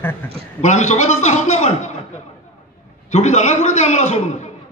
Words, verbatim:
पण आम्ही सोबत असतो आहोत ना. पण शेवटी जाणार कुठे ते आम्हाला सोडून.